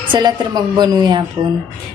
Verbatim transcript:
चला तर मग बनवूया आपण.